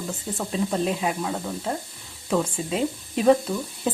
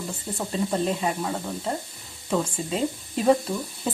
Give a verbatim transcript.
ಸಬ್ಬಸಿಗೆ ಸೊಪ್ಪಿನ ಪಲ್ಯ ಹೇಗೆ ಮಾಡೋದು ಅಂತ ತೋರಿಸಿದ್ದೆ. ಇವತ್ತು